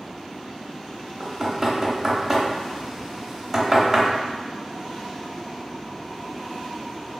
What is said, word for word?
(no speech)